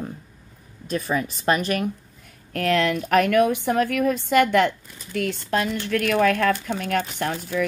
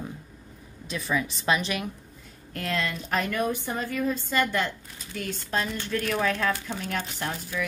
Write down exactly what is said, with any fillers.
different sponging. And I know some of you have said that the sponge video I have coming up sounds very